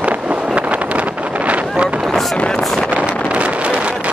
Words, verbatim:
Cockpit Smith.